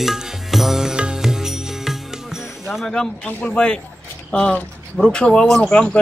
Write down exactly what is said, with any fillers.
ગામે ગામ અંકુલભાઈ વૃક્ષો વાવવાનું કામ કરે